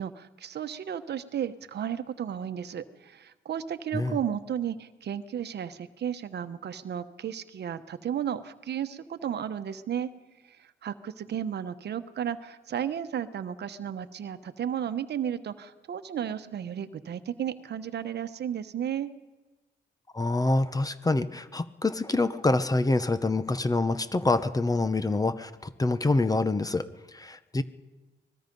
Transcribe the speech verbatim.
の基礎資料として使われることが多いんです。こうした記録をね。もとに研究者や設計者が昔の景色や建物を復元することもあるんですね。発掘現場の記録から再現された昔の街や建物を見てみると、当時の様子がより具体的に感じられやすいんですね。ああ、確かに。発掘記録から再現された昔の街とか建物を見るのはとっても興味があるんです。